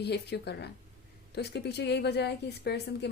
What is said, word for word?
Behave क्यों कर रहा है। तो इसके पीछे यही वजह है कि इस पर्सन के